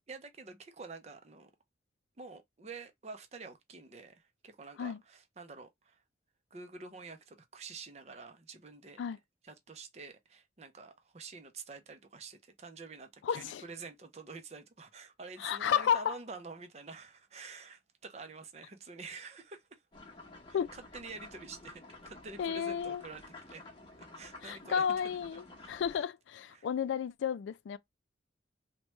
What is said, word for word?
いや、だけど結構なんか、あの、もう上は二人は大きいんで、結構なんか、はい。なんだろう、Google 翻訳とか駆使しながら自分ではい。チャットして、なんか欲しいの伝えたりとかしてて、誕生日になったら急にプ欲しい。レゼント届いてたりとか、あれいつの間に頼んだのみたいな、とかありますね、普通に。勝手にやり取りして、勝手にプレゼント送られてきて、何これかみたいな。わいい。おねだり上手ですね。